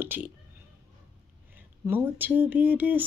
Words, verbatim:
T. More to be decided.